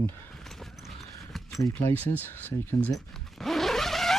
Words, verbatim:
three places so you can zip